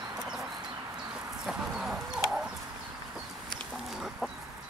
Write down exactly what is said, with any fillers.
(no speech)